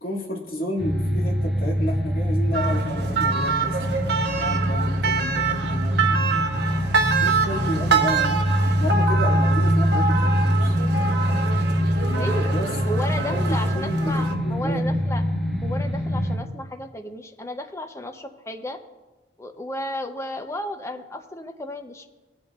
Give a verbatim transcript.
كومفورت زون في الحته بتاعتنا احنا كده عايزين نلعب احنا واخواتنا الولاد بس. نقعد بقى نتكلم براحتنا نقعد بص برضه يبقى معانا ماما كده او عايزين نسمع حاجه بس. هو انا داخله عشان اسمع هو انا داخله هو انا داخله عشان اسمع حاجه ما تعجبنيش. انا داخله عشان اشرب حاجه و- و- و- واقعد افصل انا كمان. مش